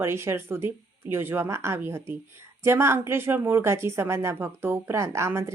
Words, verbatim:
પરિસર સુધી યોજવામાં આવી હતી, જેમાં અંકલેશ્વર મૂળ ગાચી સમાજના ભક્તો ઉપરાંત આમંત્રિત